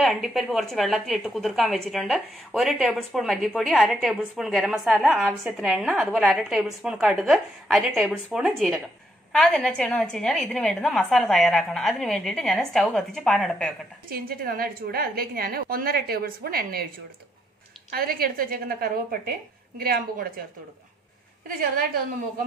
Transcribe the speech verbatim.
അണ്ടിപ്പരിപ്പ് കുറച്ച് വെള്ളത്തിലിട്ട് കുതിർക്കാൻ വെച്ചിട്ടുണ്ട്. ഒരു ടേബിൾ സ്പൂൺ മല്ലിപ്പൊടി, അര ടേബിൾ സ്പൂൺ ഗരം മസാല, ആവശ്യത്തിന് എണ്ണ, അതുപോലെ അര ടേബിൾ സ്പൂൺ കടുക്, അര ടേബിൾ സ്പൂൺ ജീരകം. ആദ്യം എന്നാ ചെയ്യണമെന്ന് വെച്ച് കഴിഞ്ഞാൽ ഇതിന് വേണ്ടുന്ന മസാല തയ്യാറാക്കണം. അതിന് വേണ്ടിയിട്ട് ഞാൻ സ്റ്റൗ കത്തിച്ച് പാൻ അടുപ്പ് വെക്കട്ടെ. ചീഞ്ചട്ടി നന്നായിട്ട് ചൂടാ. അതിലേക്ക് ഞാൻ ഒന്നര ടേബിൾ സ്പൂൺ എണ്ണ ഒഴിച്ചു കൊടുത്തു. അതിലേക്ക് എടുത്ത് വെച്ചേക്കുന്ന കറുവപ്പട്ടയും ഗ്രാമ്പും കൂടെ ചേർത്ത് കൊടുക്കും. ഇത് ചെറുതായിട്ട് ഒന്ന് മൂക്കം